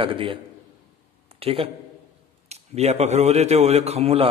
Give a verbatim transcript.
ਲੱਗਦੀ ਹੈ। ਠੀਕ ਹੈ ਵੀ ਆਪਾਂ ਫਿਰ ਉਹਦੇ ਤੇ ਉਹਦੇ ਖੰਮੂ ਲਾ